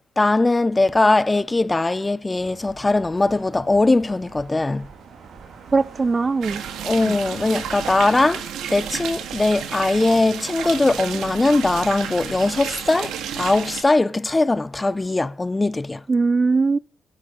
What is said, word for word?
나는 내가 아기 나이에 비해서 다른 엄마들보다 어린 편이거든. 그렇구나. 어, 왜냐니까 나랑 내 친, 내 아이의 친구들 엄마는 나랑 뭐 여섯 살, 아홉 살 이렇게 차이가 나. 다 위야, 언니들이야. 음,